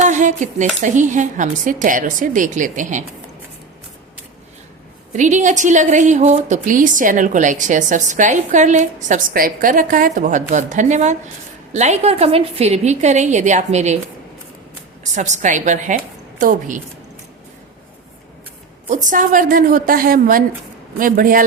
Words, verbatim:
है कितने सही हैं हम इसे टैरो से देख लेते हैं। रीडिंग अच्छी लग रही हो तो प्लीज चैनल को लाइक शेयर सब्सक्राइब कर ले। सब्सक्राइब कर रखा है तो बहुत बहुत धन्यवाद। लाइक और कमेंट फिर भी करें यदि आप मेरे सब्सक्राइबर हैं तो भी। उत्साहवर्धन होता है, मन में बढ़िया